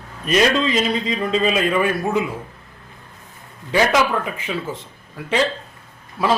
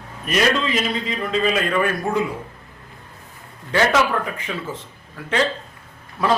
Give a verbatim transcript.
ఏడు ఎనిమిది రెండు వేల ఇరవై మూడులో డేటా ప్రొటెక్షన్ కోసం, అంటే మనం